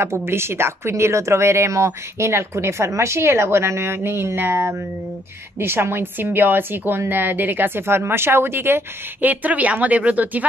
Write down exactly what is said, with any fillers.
la pubblicità, quindi lo troveremo in alcune farmacie, lavorano in, in diciamo in simbiosi con delle case farmaceutiche e troviamo dei prodotti